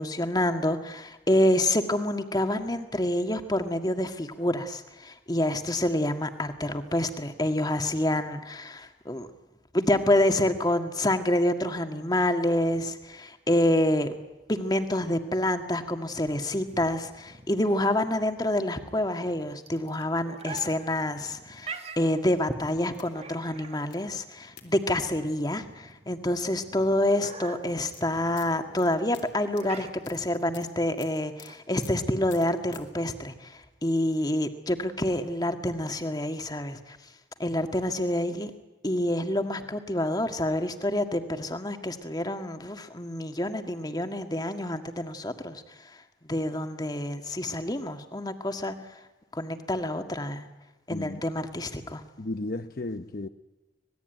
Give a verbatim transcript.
evolucionando, eh, se comunicaban entre ellos por medio de figuras, y a esto se le llama arte rupestre. Ellos hacían, ya puede ser con sangre de otros animales, eh, pigmentos de plantas como cerecitas, y dibujaban adentro de las cuevas. Ellos dibujaban escenas eh, de batallas con otros animales, de cacería. Entonces todo esto está, todavía hay lugares que preservan este, eh, este estilo de arte rupestre, y yo creo que el arte nació de ahí, ¿sabes? El arte nació de ahí, y es lo más cautivador, saber historias de personas que estuvieron uf, millones y millones de años antes de nosotros, de donde sí salimos. Una cosa conecta a la otra en el tema artístico. ¿Dirías que, que